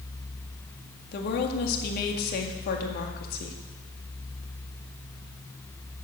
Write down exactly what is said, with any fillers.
The world must be made safe for democracy.